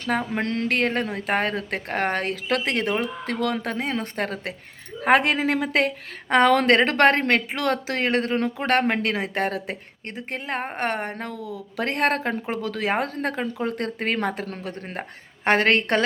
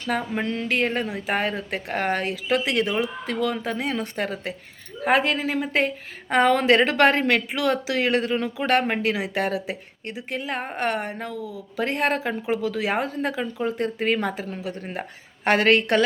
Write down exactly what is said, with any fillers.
ನಾ ಮಂಡಿಯೆಲ್ಲ ನೋಯ್ತಾ ಇರುತ್ತೆ, ಎಷ್ಟೊತ್ತಿಗೆ ಎದ್ದೇಳ್ತೀವೋ ಅಂತಲೇ ಅನ್ನಿಸ್ತಾ ಇರುತ್ತೆ. ಹಾಗೇನೇ ಮತ್ತು ಒಂದೆರಡು ಬಾರಿ ಮೆಟ್ಲು ಹತ್ತು ಇಳಿದ್ರೂ ಕೂಡ ಮಂಡಿ ನೋಯ್ತಾ ಇರುತ್ತೆ. ಇದಕ್ಕೆಲ್ಲ ನಾವು ಪರಿಹಾರ ಕಂಡ್ಕೊಳ್ಬೋದು. ಯಾವುದರಿಂದ ಕಂಡ್ಕೊಳ್ತಿರ್ತೀವಿ? ಮಾತ್ರೆ ನುಂಗೋದ್ರಿಂದ. ಆದರೆ ಈ ಕಲ್ಲ